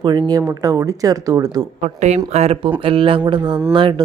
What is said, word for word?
പുഴുങ്ങിയ മുട്ട കൂടി ചേർത്ത് കൊടുത്തു. മുട്ടയും അരപ്പും എല്ലാം കൂടെ നന്നായിട്ട്